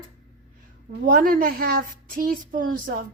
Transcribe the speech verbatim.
one and a half teaspoons of